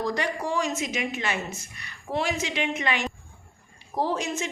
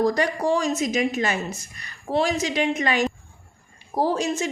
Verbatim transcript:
होता है coincident lines. Coincident line coincident